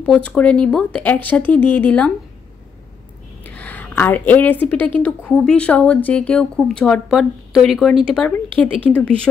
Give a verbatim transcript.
Poach করে নিব। তো একসাথেই দিয়ে দিলাম। আর এই রেসিপিটা কিন্তু খুবই সহজ, যে কেউ খুব ঝটপট তৈরি করে নিতে পারবেন, খেতে কিন্তু ভীষণ